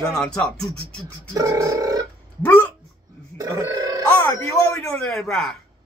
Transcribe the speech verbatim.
Gun on top. Alright, B, what are we doing today, brah?